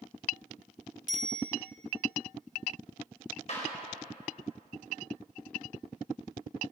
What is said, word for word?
(no speech)